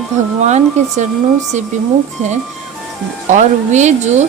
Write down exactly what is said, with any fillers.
भगवान के चरणों से विमुख हैं और वे जो